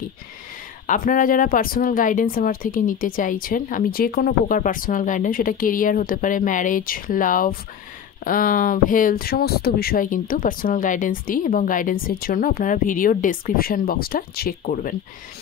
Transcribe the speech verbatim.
কি। আপনারা যারা পার্সোনাল গাইডেন্স আমার থেকে নিতে চাইছেন, আমি যে কোনো প্রকার পার্সোনাল গাইডেন্স, সেটা কেরিয়ার হতে পারে, ম্যারেজ, লাভ, হেলথ, সমস্ত বিষয়ে কিন্তু পার্সোনাল গাইডেন্স দিই এবং গাইডেন্সের জন্য আপনারা ভিডিওর ডেসক্রিপশান বক্সটা চেক করবেন।